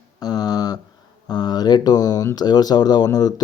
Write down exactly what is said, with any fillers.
rate ಒಂದು ಏಳು ಸಾವಿರದ ಒಂದುನೂರ